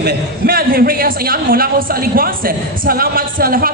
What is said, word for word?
May I be reyes ayan mula ko sa Ligwasin. Salamat sa lahat